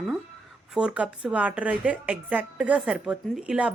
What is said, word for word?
Four cups water అయితే ఎగ్జాక్ట్గా సరిపోతుంది. ఇలా